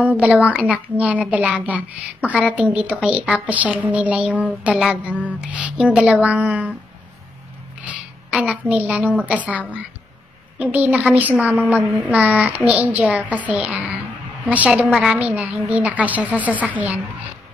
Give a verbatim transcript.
Ang dalawang anak niya na dalaga, makarating dito kay ipapasyal nila yung dalagang, yung dalawang anak nila nung mag-asawa. Hindi na kami sumamang mag, ma, ni Angel kasi uh, masyadong marami na, hindi na kasya sa sasakyan.